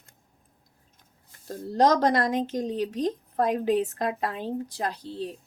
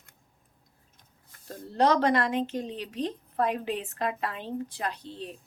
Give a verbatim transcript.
तो ल बनाने के लिए भी फाइव डेज का टाइम चाहिए।